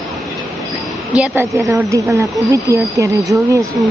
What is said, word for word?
ગયા હતા ત્યારે અડધી કલાક ઊભી હતી, અત્યારે જોઈએ શું